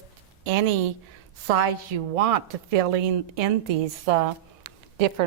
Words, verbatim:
any size you want to fill in, in these uh, different